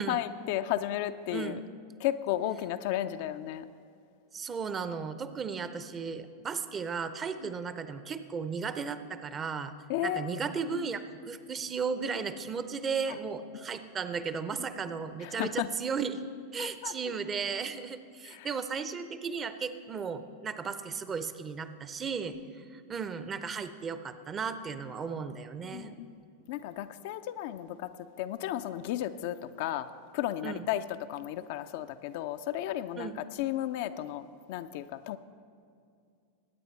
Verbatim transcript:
入って始めるっていう、うん、結構大きなチャレンジだよね。そうなの。特に私バスケが体育の中でも結構苦手だったから、えー、なんか苦手分野克服しようぐらいな気持ちでもう入ったんだけど、まさかのめちゃめちゃ強いチームででも最終的には結構なんかバスケすごい好きになったし、うん、なんか入ってよかったなっていうのは思うんだよね。なんか学生時代の部活ってもちろんその技術とかプロになりたい人とかもいるからそうだけど、それよりもなんかチームメイトのなんていうか